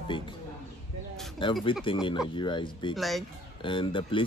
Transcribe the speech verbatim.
big. Everything in Nigeria is big. Like, and the place